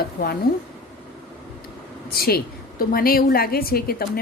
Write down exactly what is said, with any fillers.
લખવાનું છે. તો મને એવું લાગે છે કે તમને